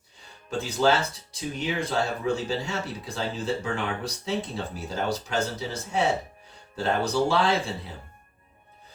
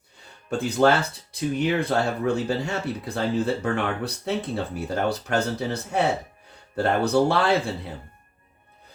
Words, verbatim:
But these last two years I have really been happy because I knew that Bernard was thinking of me, that I was present in his head, that I was alive in him.